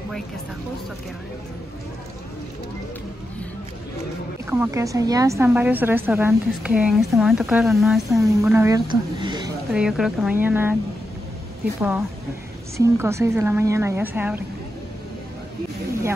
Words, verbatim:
Güey, que está justo aquí arriba. Y como que hacia allá están varios restaurantes que en este momento, claro, no están ninguno abierto. Pero yo creo que mañana, tipo cinco o seis de la mañana, ya se abren. Ya.